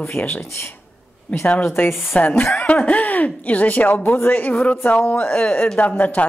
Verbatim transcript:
uwierzyć. Myślałam, że to jest sen i że się obudzę i wrócą dawne czasy.